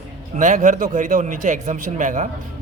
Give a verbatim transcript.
नया घर तो खरीदा और नीचे एग्जाम्पशन में आएगा।